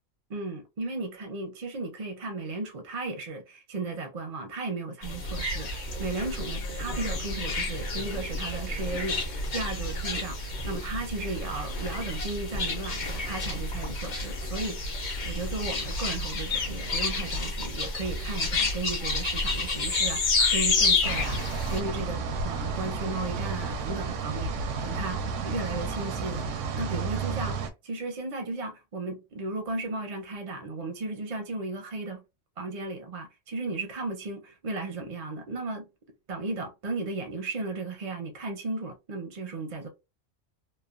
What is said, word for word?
嗯，因为你看你其实你可以看美联储，它也是现在在观望，它也没有采取措施。美联储呢，它比较注意的就是第一个是它的失业率，第二就是通胀。那么它其实也要也要等经济再明朗一点，它才去采取措施。所以我觉得作为我们的个人投资者也不用太着急，也可以看一看，根据这个市场的形势啊，根据政策呀、根据这个呃关税贸易战啊等等方面，等它越来越清晰了。那比如说，就像其实现在就像我们，比如说关税贸易战开打呢，我们其实就像进入一个黑的房间里的话，其实你是看不清未来是怎么样的。那么等一等，等你的眼睛适应了这个黑暗，你看清楚了，那么这时候你再做